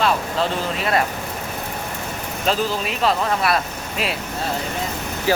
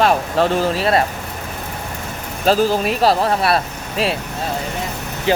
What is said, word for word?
เราดูตรงนี้ก็ได้เราดูตรงนี้ก่อนว่าทำงานนี่เกี่ยว